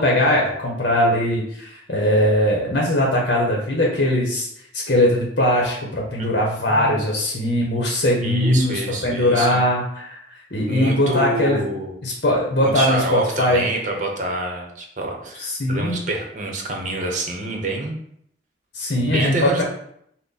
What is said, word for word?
pegar, comprar ali é, nessas atacadas da vida, aqueles esqueletos de plástico para pendurar vários assim, Isso, morceguinhos para isso, isso. pendurar e, e botar aquele, Muito. Spo- Muito botar no xarope Spotify. também pra botar, tipo, ó, fazer uns, Sim, per- uns caminhos assim, bem, sim, a bem gente pode. interessante.